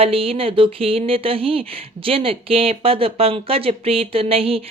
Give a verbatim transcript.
लीन दुखी नित ही, जिन के पद पंकज प्रीत नहीं।